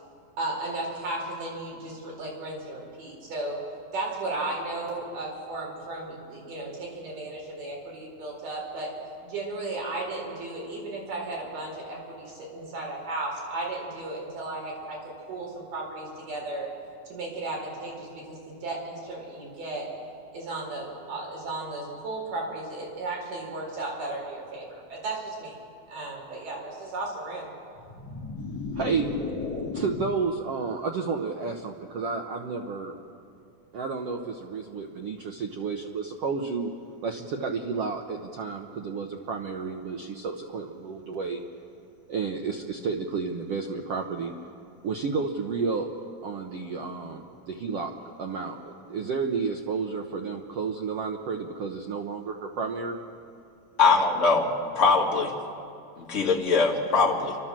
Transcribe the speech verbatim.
uh, enough cash, and then you just like rinse and repeat. So that's what I know uh, from from you know taking advantage of the equity you built up. But generally, I didn't do it. Even if I had a bunch of equity sitting inside a house, I didn't do it until I had, I could pull some properties together to make it advantageous, because the debt instrument you get is on the uh, is on those pool properties. It, it actually works out better in your favor. But that's just me. Um, but yeah, this is awesome room. Hey, to those, um, I just wanted to ask something, because I I've never, I don't know if it's a risk with Venetra's situation, but suppose you, like she took out the H E L O C at the time because it was a primary, but she subsequently moved away, and it's, it's technically an investment property. When she goes to re-up on the um, the H E L O C amount, is there any exposure for them closing the line of credit because it's no longer her primary? I don't know. Probably. Keita, yeah, probably.